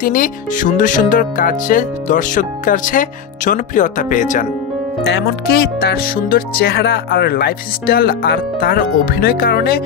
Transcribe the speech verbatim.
তিনি সুন্দর সুন্দর কাজে দর্শকের কাছে জনপ্রিয়তা পেয়ে যান। এমনকি তার সুন্দর চেহারা আর লাইফস্টাইল আর তার অভিনয়ের কারণে